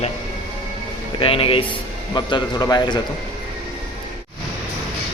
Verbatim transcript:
तर काही नाही गाईस, बघतो आता थोडं बाहेर जातो.